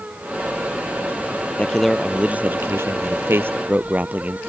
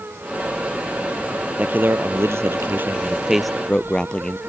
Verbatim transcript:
Secular or religious education has been a place of rote grappling in